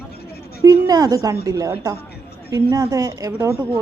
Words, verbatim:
പിന്നെ അത് കണ്ടില്ല കേട്ടോ. പിന്നെ അത് എവിടോട്ട് പോയി